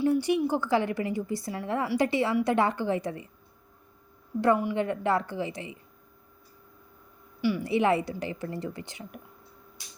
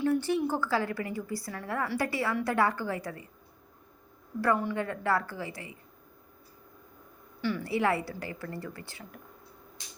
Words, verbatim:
నుంచి ఇంకొక కలర్ ఇప్పుడు నేను చూపిస్తున్నాను కదా, అంతటి అంత డార్క్గా అవుతుంది, బ్రౌన్గా డార్క్గా అవుతాయి, ఇలా అవుతుంటాయి ఇప్పుడు నేను చూపించినట్టు.